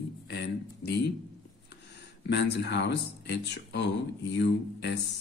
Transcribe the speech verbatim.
N D. Manzil House, H O U S